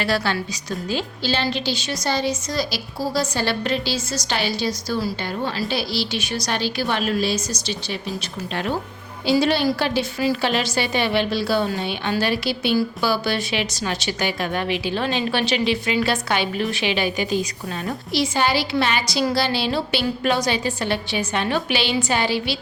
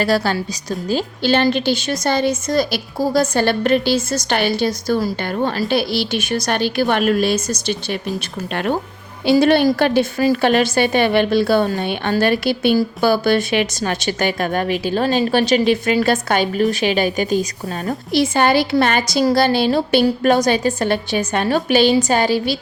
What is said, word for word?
గా కనిపిస్తుంది. ఇలాంటి టిష్యూ శారీస్ ఎక్కువగా సెలబ్రిటీస్ స్టైల్ చేస్తూ ఉంటారు. అంటే ఈ టిష్యూ శారీకి వాళ్ళు లేస్ స్టిచ్ చేయించుకుంటారు. ఇందులో ఇంకా డిఫరెంట్ కలర్స్ అయితే అవైలబుల్గా ఉన్నాయి. అందరికీ పింక్ పర్పుల్ షేడ్స్ నచ్చుతాయి కదా. వీటిలో నేను కొంచెం డిఫరెంట్గా స్కై బ్లూ షేడ్ అయితే తీసుకున్నాను. ఈ శారీకి మ్యాచింగ్గా నేను పింక్ బ్లౌజ్ అయితే సెలెక్ట్ చేశాను. Plain sari with